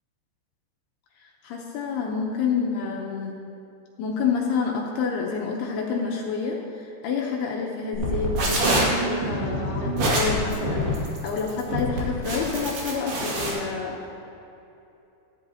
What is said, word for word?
حاسة ممكن آمم، ممكن مثلًا أكتر زي ما قُلت حاجات المشوية، أي حاجة أقلِّل فيها الزيت، أي حاجة أعملها على البوتاجاز مثلًا، أو لو حتى عايزة حاجة فرايد أحطها بقى في ال